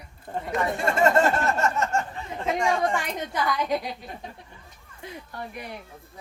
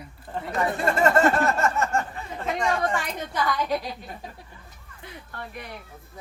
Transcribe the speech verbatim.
Kanina mo tayo sa tayo. Okay.